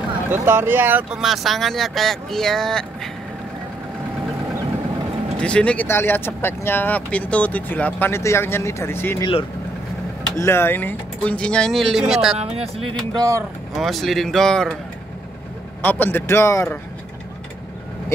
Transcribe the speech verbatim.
Tutorial pemasangannya kayak kie. Di sini kita lihat speknya pintu tujuh delapan itu yang nyeni dari sini lur. Lah ini kuncinya ini itu limited. Loh, namanya sliding door. Oh, sliding door. Open the door.